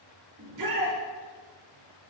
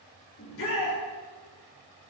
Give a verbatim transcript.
(no speech)